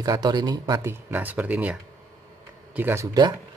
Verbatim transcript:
indikator ini mati. Nah, seperti ini ya. Jika sudah,